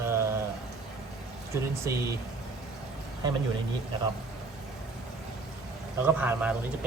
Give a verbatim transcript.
จุลินทรีย์ให้มันอยู่ในนี้นะครับแล้วก็ผ่านมาตรงนี้จะ